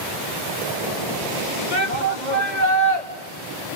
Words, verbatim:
(no speech)